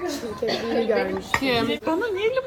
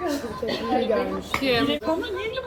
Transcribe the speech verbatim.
Kim? Bana niye